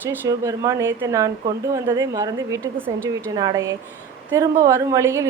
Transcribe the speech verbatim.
ஸ்ரீ சிவபெருமான் நேற்று நான் கொண்டு வந்ததை மறந்து வீட்டுக்கு சென்று விட்டேன் ஆடையே. திரும்ப வரும் வழியில்